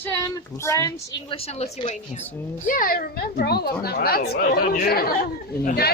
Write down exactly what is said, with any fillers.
Russian, French, English, and Lithuanian. Yeah, I remember all of them. Wow, That's well cool. Done you.